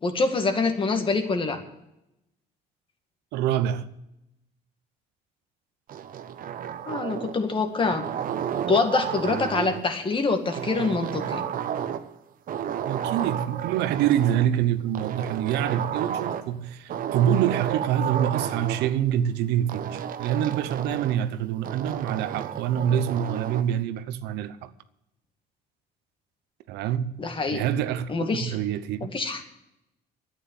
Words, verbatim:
وتشوف اذا كانت مناسبه ليك ولا لا. الرابع. انا كنت متوقعه. توضح قدرتك على التحليل والتفكير المنطقي. أكيد كل واحد يريد ذلك أن يكون موضحا، يعرف يشوف. قبول الحقيقة هذا هو أصعب شيء ممكن تجديه في البشر، لأن البشر دائما يعتقدون أنهم على حق وأنهم ليسوا مطالبين بأن يبحثوا عن الحق. تمام؟ ده حقيقي. هذا أخطر ومفيش أكثريته. مفيش